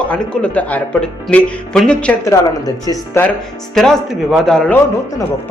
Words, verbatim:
అనుకూలత ఏర్పడుతుంది. పుణ్యక్షేత్రాలను దర్శిస్తారు. స్థిరాస్తి వివాదాలలో నూతన